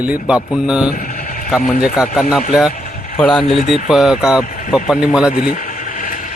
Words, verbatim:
बापून का म्हणजे काकांना आपल्या फळं आणलेली ती प का पप्पांनी मला दिली